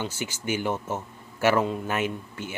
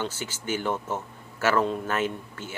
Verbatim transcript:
ang six D Lotto karong nine P